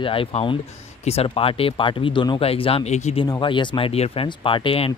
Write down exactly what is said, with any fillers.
I found कि sir part A part B दोनों का एग्ज़ाम एक ही दिन होगा। Yes my dear friends, part A and